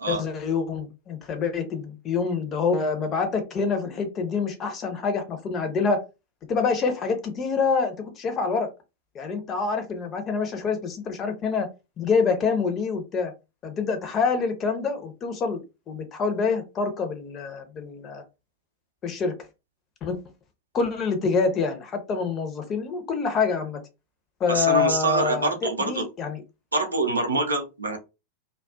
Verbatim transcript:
اه. كذا يوم، انت بقيت اليوم ده هو مبعتك هنا في الحته دي مش احسن حاجه، احنا المفروض نعدلها. بتبقى بقى شايف حاجات كتيره انت كنت شايفها على الورق، يعني انت اه عارف ان المبيعات هنا ماشيه كويس، بس انت مش عارف هنا دي جايبه كام وليه وبتاع. فبتبدا تحلل الكلام ده وبتوصل وبتحاول بقى ترقى بال بال بالشركه من كل الاتجاهات، يعني حتى من الموظفين من كل حاجه عامه. ف بس انا مستغرب برضه دي برضه يعني برضه البرمجه